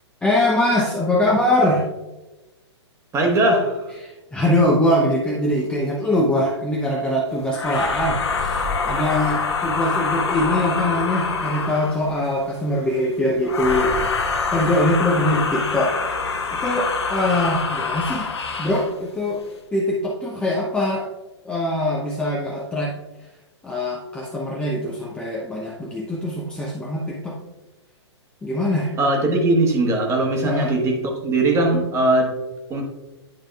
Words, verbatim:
Eh Mas, apa kabar? Hai Gah, Aduh, gua jadi jadi keinget lu gua ini gara-gara tugas sekolahan. Ada tugas untuk ini apa namanya? Mental soal customer behavior gitu. Kan gua ini tuh lagi di TikTok. Itu eh gimana sih, Bro? Itu di TikTok tuh kayak apa? Eh bisa nge-attract eh, customernya gitu sampai banyak begitu tuh sukses banget TikTok. Gimana? Eh, jadi gini sih nggak, kalau misalnya di TikTok sendiri kan eh,